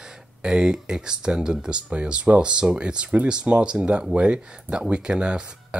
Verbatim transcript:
a extended display as well. So it's really smart in that way that we can have